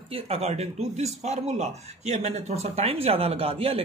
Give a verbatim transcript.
According to this formula. ये मैंने थोड़ा सा टाइम ज़्यादा लगा दिया।